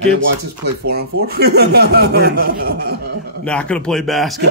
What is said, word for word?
Kids, and watch us play four on four. We're not going to play basketball.